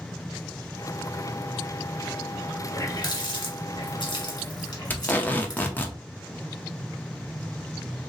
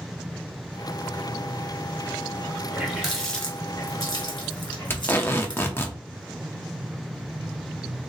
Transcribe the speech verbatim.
(no speech)